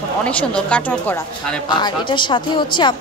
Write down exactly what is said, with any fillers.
অনেক সুন্দর কাটওয়ার্ক করা। আর এটার সাথে হচ্ছে